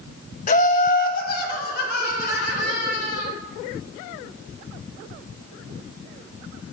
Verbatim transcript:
(no speech)